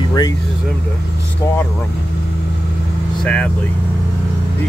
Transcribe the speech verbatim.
He raises them to slaughter them. Sadly,